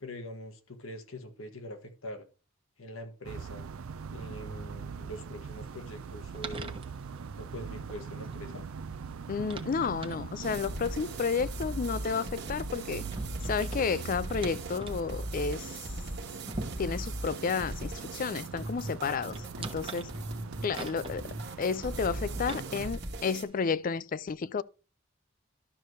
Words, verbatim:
Pero digamos, ¿tú crees que eso puede llegar a afectar en la empresa, en los próximos proyectos o, o pues mi puesto en la empresa? Mm, No, no, o sea, los próximos proyectos no te va a afectar porque sabes que cada proyecto es, tiene sus propias instrucciones, están como separados. Entonces, cla- lo- eso te va a afectar en ese proyecto en específico